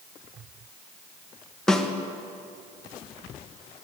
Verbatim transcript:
(no speech)